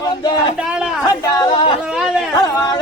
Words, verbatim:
சண்டாளா சண்டாளா